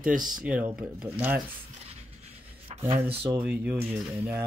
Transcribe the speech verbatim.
this, you know, but but not not in the Soviet Union, and now